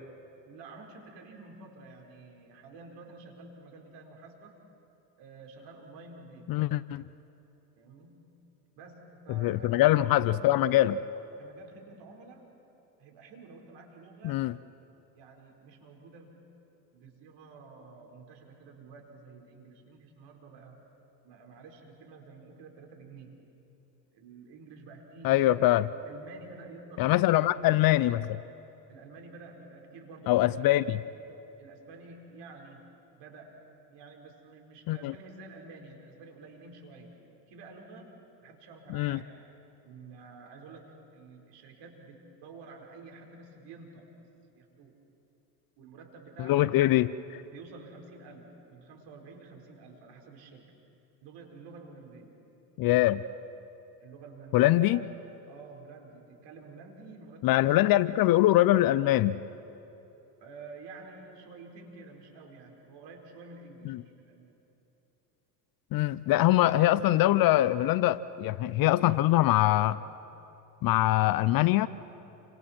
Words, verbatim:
لا عملت شفت كارير من فتره، يعني حاليا دلوقتي انا شغال في المجال بتاع المحاسبه، آه، شغال اونلاين من البيت، مم. فاهمني؟ بس في في مجال المحاسبة بس تبع مجالك. كمجال خدمه عملاء هيبقى حلو لو انت معاك لغه مم. يعني مش موجوده بصيغه منتشره كده دلوقتي زي الانجليش. الانجليش النهارده بقى ما- معلش الكلمه زي ما بنقول كده ثلاثة بجنيه. الانجليش بقى كتير، ايوه فعلا. الالماني بدا يكتر يعني مثلا لو معاك الماني مثلا الالماني بدا يبقى كتير برضه او دلوقتي. اسباني. الاسباني يعني بدا يعني، بس مش مم. الاسباني مش زي الالماني، يعني الاسباني قليلين شويه. في بقى لغه محدش يعرف عنها مم. حاجه. إن- عايز اقول لك ال- الشركات بتدور على اي حد بس بينطق بس ياخدوه، والمرتب بتاعها لغة ايه دي؟ بيوصل ل خمسين ألف، من خمسة وأربعين ل خمسين ألف على حسب الشركه. لغه اللغه الهولنديه. ياه. اللغه الهولنديه هولندي. اه هولندي، تتكلم هولندي المرتب مع بيوصل الهولندي على فكرة بيقولوا قريبة من الألماني. آه يعني شويتين كده، مش قوي يعني، هو قريب شويه من الانجليش مم. مش من الالماني. مم. لا هما هي أصلا دولة هولندا، يعني هي أصلا حدودها مع مع ألمانيا.